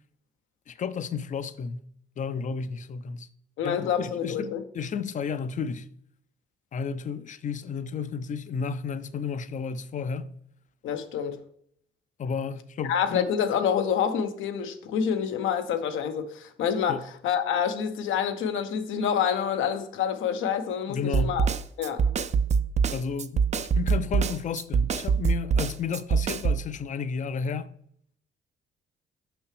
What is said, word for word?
Ich glaube, das sind Floskeln. Daran glaube ich nicht so ganz. Nein, Ja, glaubst es, du nicht es stimmt, richtig? es stimmt zwar, ja, natürlich. Eine Tür schließt, eine Tür öffnet sich. Im Nachhinein ist man immer schlauer als vorher. Das stimmt. Aber ich glaube, Ja, vielleicht sind das auch noch so hoffnungsgebende Sprüche. Nicht immer ist das wahrscheinlich so. Manchmal so, äh, äh, schließt sich eine Tür, dann schließt sich noch eine und alles ist gerade voll scheiße und man muss nicht genau. immer. Ja. Also, ich bin kein Freund von Floskeln. Ich habe mir, als mir das passiert war, ist jetzt schon einige Jahre her,